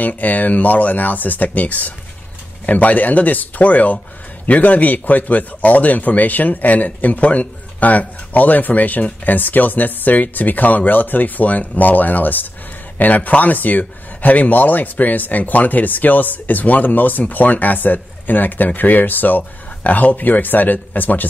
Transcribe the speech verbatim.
and model analysis techniques. And by the end of this tutorial, you're going to be equipped with all the information and important, uh, all the information and skills necessary to become a relatively fluent model analyst. And I promise you, having modeling experience and quantitative skills is one of the most important assets in an academic career. So I hope you're excited as much as